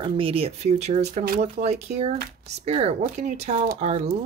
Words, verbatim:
immediate future is going to look like here. Spirit, what can you tell our